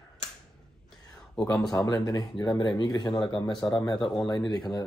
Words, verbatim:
ਉਹ ਕੰਮ ਸਾਂਭ ਲੈਂਦੇ ਨੇ। ਜਿਹੜਾ ਮੇਰਾ ਇਮੀਗ੍ਰੇਸ਼ਨ ਵਾਲਾ ਕੰਮ ਹੈ ਸਾਰਾ ਮੈਂ ਤਾਂ ਔਨਲਾਈਨ ਹੀ ਦੇਖਣਾ